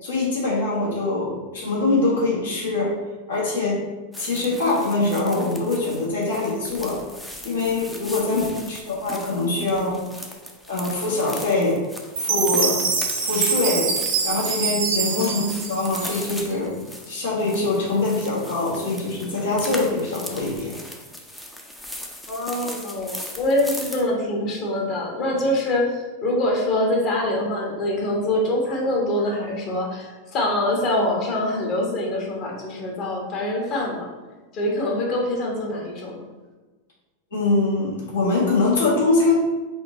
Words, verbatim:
所以基本上我就什么东西都可以吃，而且其实大部分时候我都会选择在家里做，因为如果在外面吃的话，可能需要呃付小费、付付税，然后这边人工成本高嘛，所以就是相对就成本比较高，所以就是在家做的会比较多一点。哦，我也是这么听说的。那就是如果说在家里的话，那你可能做中餐更多呢，还是说像像网上很流行一个说法，就是叫白人饭嘛？就你可能会更偏向做哪一种？嗯，我们可能做中餐